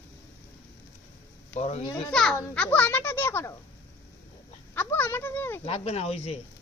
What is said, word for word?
আপু আমারটা দিয়ে করো, আপু আমারটা দিয়ে লাগবে না হইছে।